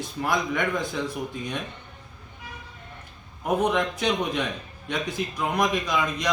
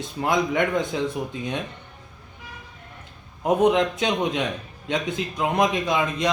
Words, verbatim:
small blood vessels होती हैं और वो रैप्चर हो जाए या किसी ट्रॉमा के कारण या